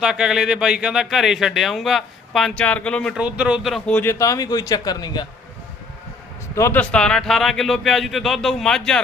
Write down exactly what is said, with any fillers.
ਤੱਕ ਅਗਲੇ ਦੇ ਬਾਈ ਕਹਿੰਦਾ ਘਰੇ ਛੱਡ ਆਊਂਗਾ, ਪੰਜ ਚਾਰ ਕਿਲੋਮੀਟਰ ਉੱਧਰ ਉੱਧਰ ਹੋ ਜੇ ਤਾਂ ਵੀ ਕੋਈ ਚੱਕਰ ਨਹੀਂ ਗਾ। ਦੁੱਧ ਸਤਾਰਾਂ ਅਠਾਰਾਂ ਕਿਲੋ ਪਿਆ ਜੂ ਤੇ ਦੁੱਧ ਆਊ ਮੱਝ